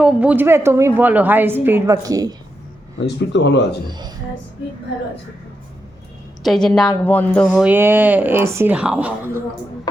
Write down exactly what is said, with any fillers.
ও বুঝবে, তুমি বলো হাই স্পিড বা কি। হাই স্পিড তো ভালো আছে, হাই স্পিড ভালো আছে। এই যে নাক বন্ধ হয়ে এসির হাওয়া